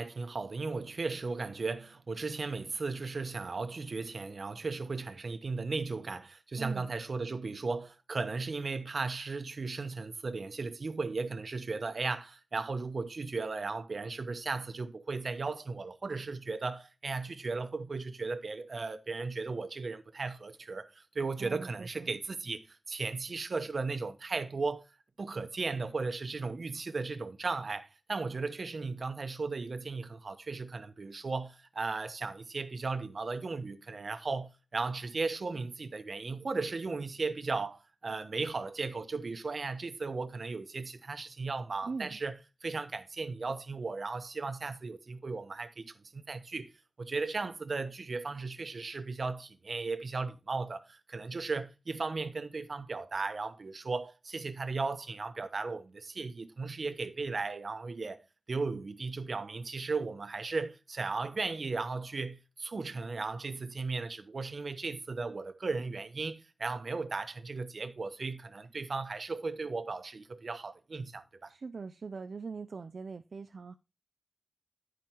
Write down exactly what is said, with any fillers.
还挺好的，因为我确实我感觉我之前每次就是想要拒绝前，然后确实会产生一定的内疚感。就像刚嗯。才说的，就比如说可能是因为怕失去深层次联系的机会，也可能是觉得，哎呀，然后如果拒绝了，然后别人是不是下次就不会再邀请我了？或者是觉得，哎呀，拒绝了会不会就觉得别呃，别人觉得我这个人不太合群儿。对，我觉得可嗯，能是对对。给自己前期设置了那种太多不可见的，或者是这种预期的这种障碍。但我觉得确实你刚才说的一个建议很好，确实可能比如说，呃，想一些比较礼貌的用语，可能然后然后直接说明自己的原因，或者是用一些比较，呃，美好的借口。就比如说，哎呀，这次我可能有一些其他事情要忙，但嗯。是非常感谢你邀请我，然后希望下次有机会我们还可以重新再聚。我觉得这样子的拒绝方式确实是比较体面，也比较礼貌的。可能就是一方面跟对方表达，然后比如说谢谢他的邀请，然后表达了我们的谢意，同时也给未来，然后也留有余地，就表明其实我们还是想要愿意，然后去促成然后这次见面的，只不过是因为这次的我的个人原因，然后没有达成这个结果，所以可能对方还是会对我保持一个比较好的印象，对吧？是的是的，就是你总结得也非常